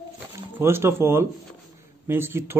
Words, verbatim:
first of all मैं इसकी